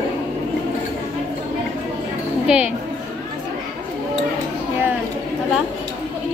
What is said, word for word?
Oke. Ya, apa?